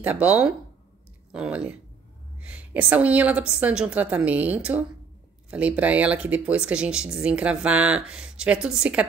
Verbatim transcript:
tá bom? Olha. Essa unha, ela tá precisando de um tratamento. Falei pra ela que depois que a gente desencravar, tiver tudo cicatrizado,